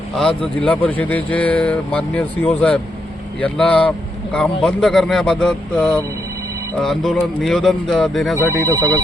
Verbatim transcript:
आज जिल्हा परिषदेचे माननीय सीओ साहेब यांना काम बंद करण्याबाबत आंदोलन निवेदन देण्यासाठी इथं सगळं